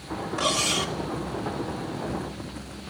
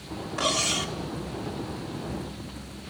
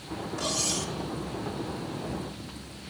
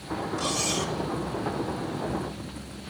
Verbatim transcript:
(no speech)